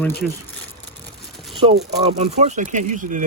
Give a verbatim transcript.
wrenches. So um, unfortunately I can't use it today.